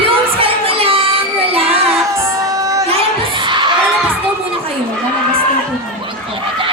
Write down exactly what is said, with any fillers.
Yung selfie lang, relax. Lalabas, lalabas daw muna kayo. Lalabas daw muna.